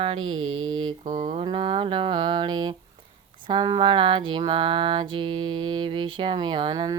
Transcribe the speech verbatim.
कोण लळे. सांभाळाजी माझी विषमी आनंद